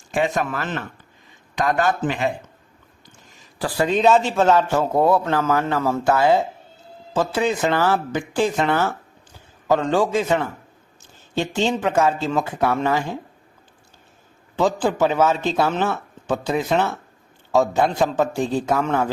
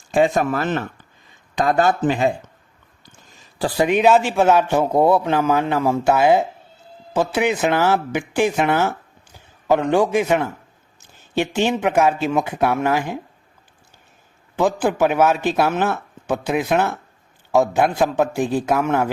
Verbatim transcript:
ऐसा मानना तादात्म्य है। तो शरीर आदि पदार्थों को अपना मानना ममता है। पुत्रेषणा, वित्तेषणा और लोकेषणा ये तीन प्रकार की मुख्य कामनाएं हैं। पुत्र परिवार की कामना पुत्रेषणा और धन संपत्ति की कामना